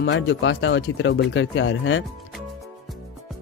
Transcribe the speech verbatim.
हमारा जो पास्ता अच्छी तरह उबल कर तैयार है।